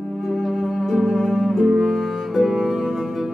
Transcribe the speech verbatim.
(no speech)